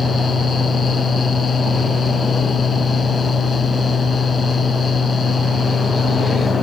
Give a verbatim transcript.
(no speech)